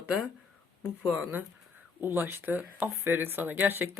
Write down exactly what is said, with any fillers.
da bu puanı ulaştı. Aferin sana gerçekten.